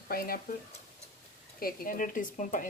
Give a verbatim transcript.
pineapple cake രണ്ട് teaspoon